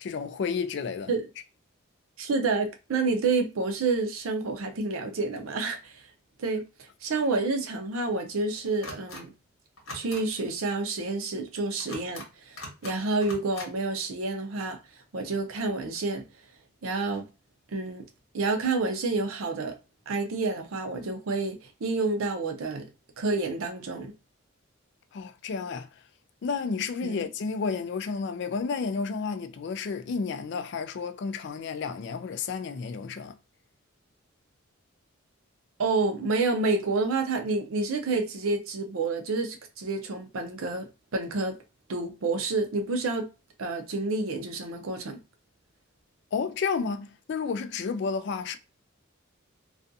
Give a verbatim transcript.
这种会议之类的。是是的，那你对博士生活还挺了解的嘛？对，像我日常的话，我就是嗯，去学校实验室做实验，然后如果没有实验的话，我就看文献，然后嗯，然后看文献有好的 idea 的话，我就会应用到我的科研当中。哦，这样呀。那你是不是也嗯。经历过研究生呢？美国那边研究生的话，你读的是一年的，还是说更长一点，两年或者三年的研究生啊？哦，没有，美国的话，它你你是可以直接直博的，就是直接从本科本科读博士，你不需要呃经历研究生的过程。哦，这样吗？那如果是直播的话，是